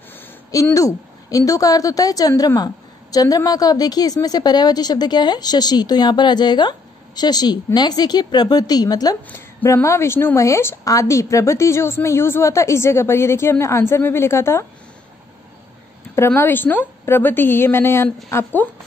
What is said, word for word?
इंदु, इंदु का अर्थ होता है चंद्रमा। चंद्रमा का आप देखिए इसमें से पर्यायवाची शब्द क्या है, शशि, तो यहाँ पर आ जाएगा शशि। नेक्स्ट देखिए प्रभृति, मतलब ब्रह्मा विष्णु महेश आदि, प्रभृति जो उसमें यूज हुआ था इस जगह पर, ये देखिए हमने आंसर में भी लिखा था ब्रह्मा विष्णु प्रभृति ही, ये मैंने यहाँ आपको